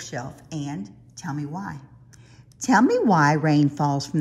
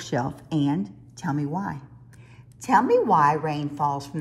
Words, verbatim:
shelf and tell me why. Tell me why rain falls from